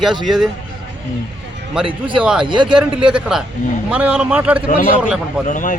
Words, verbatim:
Gas ఏది మరి చూసావా? ఏ గ్యారెంటీ లేదు ఇక్కడ. మనం ఏమైనా మాట్లాడితే మళ్ళీ ఎవరు లేకుండా